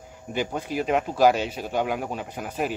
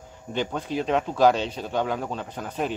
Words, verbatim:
Después que yo te vea tu cara, yo sé que estoy hablando con una persona seria.